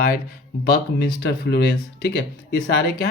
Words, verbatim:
Buckminster Florence, ठीक है, ये सारे क्या